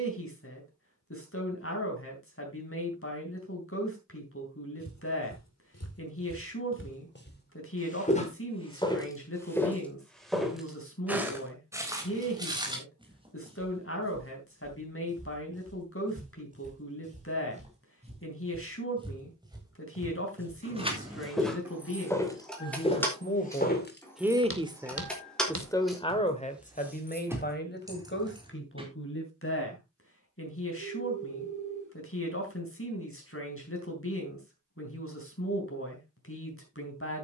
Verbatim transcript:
He said the stone arrowheads had been made by little ghost people who lived there, and he assured me that he had often seen these strange little beings when he was a small boy. Here, he said, the stone arrowheads had been made by little ghost people who lived there, and he assured me that he had often seen these strange little beings when he was a small boy. Here, he said, the stone arrowheads had been made by little ghost people who lived there, and he assured me that he had often seen these strange little beings when he was a small boy. Deeds bring bad